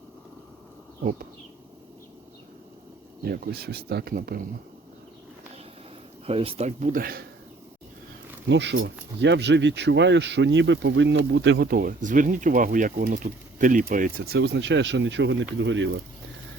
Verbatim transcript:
Оп. Якось ось так, напевно. Хай ось так буде. Ну що, я вже відчуваю, що ніби повинно бути готове. Зверніть увагу, як воно тут теліпається. Це означає, що нічого не підгоріло.